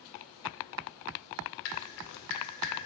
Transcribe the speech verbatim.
(no speech)